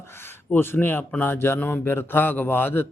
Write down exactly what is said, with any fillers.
ਉਸਨੇ ਆਪਣਾ ਜਨਮ ਬਿਰਥਾ ਗਵਾ ਦਿੱਤਾ।